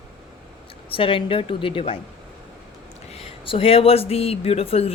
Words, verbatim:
surrender to the divine. So here was the beautiful